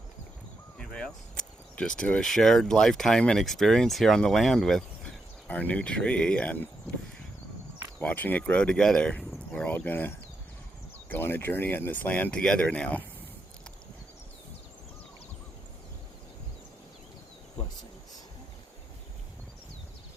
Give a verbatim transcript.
Anybody else? Just to a shared lifetime and experience here on the land with our new tree and watching it grow together. We're all gonna go on a journey in this land together now. Blessings.